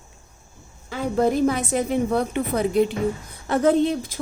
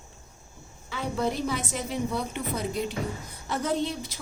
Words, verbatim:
I bury myself in work to forget you. अगर ये